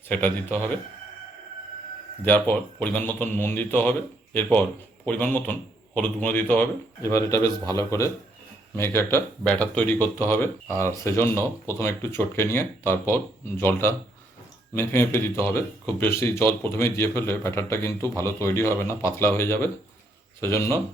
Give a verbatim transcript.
সেটা দিতে হবে। দেওয়ার পর পরিমাণ মতন নুন দিতে হবে, এরপর পরিমাণ মতন হলুদ গুঁড়ো দিতে হবে। এবার এটা বেশ ভালো করে মেখে একটা ব্যাটার তৈরি করতে হবে। আর সেজন্য প্রথমে একটু চটকে নিয়ে তারপর জলটা মেপে মেপে দিতে হবে। খুব বেশি জল প্রথমেই দিয়ে ফেললে ব্যাটারটা কিন্তু ভালো তৈরি হবে না, পাতলা হয়ে যাবে। সেজন্য